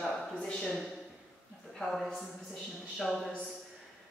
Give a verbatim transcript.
about the position of the pelvis and the position of the shoulders.